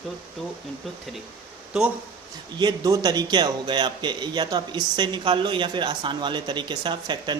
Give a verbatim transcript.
To two into three. तो ये दो तरीके हो गए आपके, या तो आप इससे निकाल लो या फिर आसान वाले तरीके से आप फैक्टर